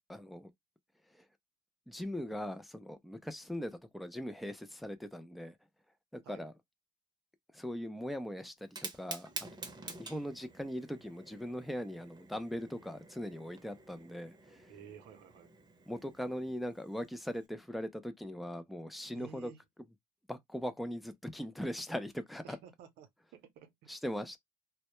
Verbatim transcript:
あの、ジムが、その、昔住んでたところはジム併設されてたんで、だから、そういうモヤモヤしたりとか、あと、日本の実家にいる時も自分の部屋にあのダンベルとか常に置いてあったんで、えー、はいはいはい。元カノになんか浮気されて振られた時にはもう死ぬほどえバッコバコにずっと筋トレしたりとかしてました。